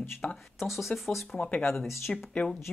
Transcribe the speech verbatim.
tá? Então se você fosse para uma pegada desse tipo, eu